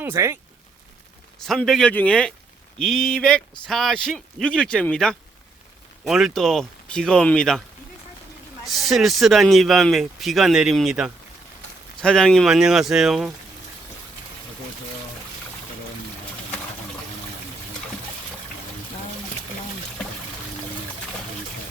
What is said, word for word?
평생 삼백 일 중에 이백사십육 일째입니다. 오늘 또 비가 옵니다. 쓸쓸한 이 밤에 비가 내립니다. 사장님 안녕하세요.